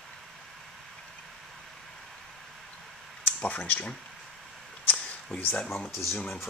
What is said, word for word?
buffering stream. We'll use that moment to zoom in for